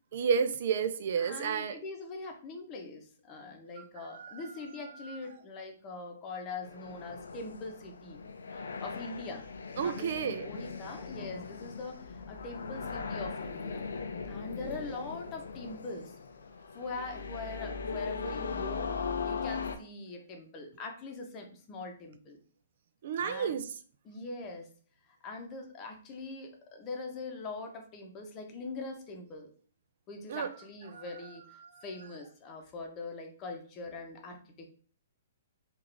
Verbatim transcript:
Yes, yes, yes. And it And is a very happening place, and like uh, this city actually like uh, called as known as temple city of India, not just in okay. Odisha. Yes, this is the uh, temple city of India, and there are a lot of temples. Where, where wherever you go, you can see a temple, at least a sem- small temple. And Nice. yes, and this actually there is a lot of temples like Lingaras temple, which is Uh, actually very famous uh, for the like culture and architecture.